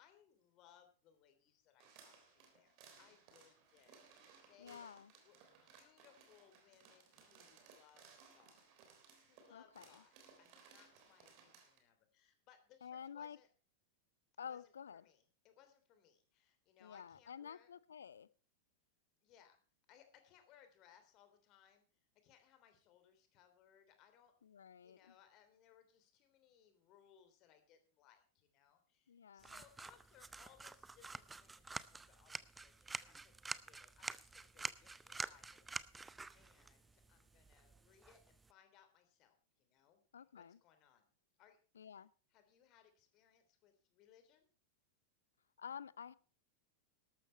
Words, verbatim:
I love the ladies that I talked to there. I really did. They Yeah. were beautiful women who love God. Who love Okay. God. I mean, that's my opinion of it. But the church And like, wasn't oh, wasn't go for ahead. me. It wasn't for me. You know, I Yeah, can't and that's wear okay. yeah. I, I can't wear a dress all the time. I can't have my shoulders covered. I don't you Right. know, I, I mean there were just too many rules that I didn't like, you know. Yeah. So after all this disappointment, after all this business, I said, forget it. I'm just gonna go get the Bible and I'm gonna read it and find out myself, you know, what's Okay. going on. Are Yeah. have you had experience with religion? Um, I